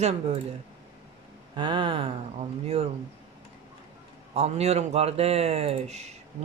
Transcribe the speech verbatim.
Neden böyle? Ha, anlıyorum. Anlıyorum kardeş.